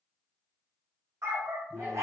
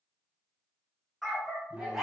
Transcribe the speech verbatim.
Hmm.